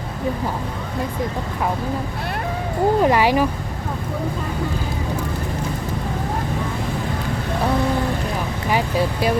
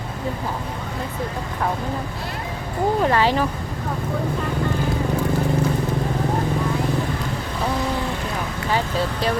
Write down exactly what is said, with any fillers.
อยู่หอมได้ซื้อกับเขาไหมนะอู้หลายเนาะขอบคุณค่ะเออเนาะหลายเติบเตี้ยว